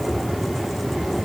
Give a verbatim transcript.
(no speech)